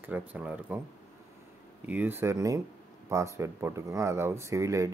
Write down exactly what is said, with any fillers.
டிஸ்கிரிப்ஷனில் இருக்கும். User name password போட்டுக்கோங்க, அதாவது சிவில் ஐடி